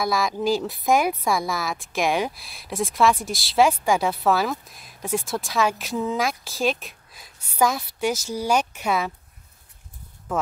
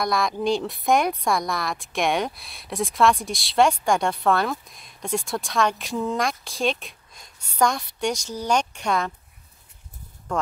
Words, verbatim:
Salat neben Feldsalat, gell? Das ist quasi die Schwester davon. Das ist total knackig, saftig, lecker.